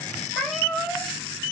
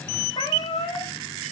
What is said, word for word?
(no speech)